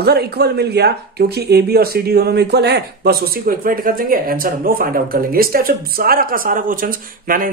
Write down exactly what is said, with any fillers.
अगर इक्वल मिल गया, क्योंकि ए बी और सी डी दोनों में इक्वल है, बस उसी को इक्वेट कर देंगे, आंसर हम लोग फाइंड आउट कर लेंगे। इस टाइप से सारा का सारा क्वेश्चंस मैंने